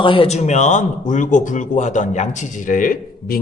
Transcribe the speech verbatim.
해주면 울고 불고 하던 양치질을